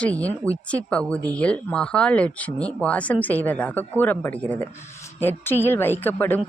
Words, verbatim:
நெற்றியின் உச்சி பகுதியில் மகாலட்சுமி வாசம் செய்வதாக கூறப்படுகிறது. நெற்றியில் வைக்கப்படும்